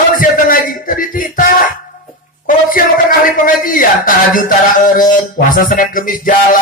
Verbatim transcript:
Kalau siapa ngaji tadi titah. Kalau siapa kan ahli pengajian, tahajud tara eureut, puasa Senin Kemis jalan.